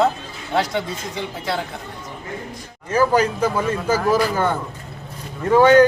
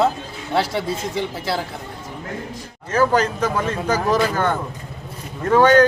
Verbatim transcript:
రాష్ట్ర బీసీసీఎల్ ప్రచార కార్యదర్శి. ఏ ఇంత మళ్ళీ ఇంత ఘోరంగా ఇరవై